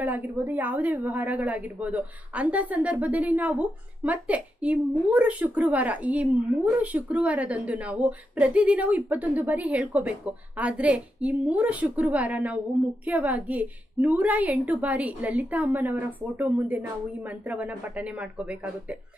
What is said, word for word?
ಗಳಾಗಿರ್ಬೋದು, ಯಾವುದೇ ವ್ಯವಹಾರಗಳಾಗಿರ್ಬೋದು, ಅಂತ ಸಂದರ್ಭದಲ್ಲಿ ನಾವು ಮತ್ತೆ ಈ ಮೂರು ಶುಕ್ರವಾರ ಈ ಮೂರು ಶುಕ್ರವಾರದಂದು ನಾವು ಪ್ರತಿದಿನವೂ ಇಪ್ಪತ್ತೊಂದು ಬಾರಿ ಹೇಳ್ಕೋಬೇಕು. ಆದ್ರೆ ಈ ಮೂರು ಶುಕ್ರವಾರ ನಾವು ಮುಖ್ಯವಾಗಿ ನೂರ ಎಂಟು ಬಾರಿ ಲಲಿತಾ ಅಮ್ಮನವರ ಫೋಟೋ ಮುಂದೆ ನಾವು ಈ ಮಂತ್ರವನ್ನ ಪಠನೆ ಮಾಡ್ಕೋಬೇಕಾಗುತ್ತೆ.